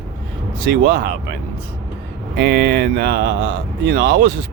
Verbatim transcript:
see what happens. And uh, you know, I was